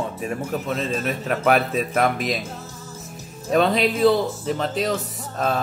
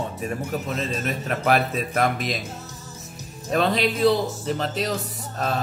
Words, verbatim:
Tenemos que poner de nuestra parte también. Evangelio de Mateo uh,